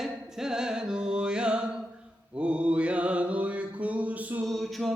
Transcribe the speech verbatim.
Uyan, uyan uykusu çok.